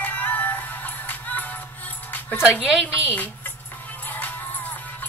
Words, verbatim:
It's like, yay me.